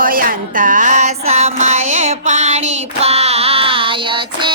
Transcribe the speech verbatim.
અંત સમયે પાણી પાય છે.